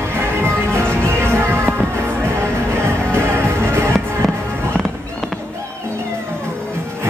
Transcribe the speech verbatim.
(no speech)